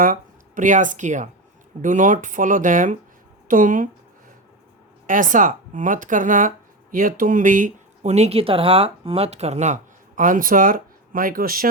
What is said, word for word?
प्रयास किया। Do not follow them, तुम ऐसा मत करना या तुम भी उन्हीं की तरह मत करना। Answer my question